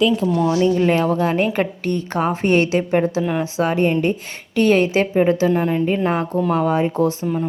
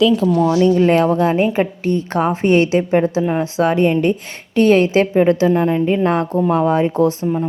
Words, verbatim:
అయితే ఇంక మార్నింగ్ లేవగానే ఇంకా టీ కాఫీ అయితే పెడుతున్నాను సారీ అండి టీ అయితే పెడుతున్నానండి నాకు మా వారి కోసం మనం